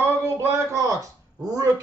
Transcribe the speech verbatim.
Chicago Blackhawks rookie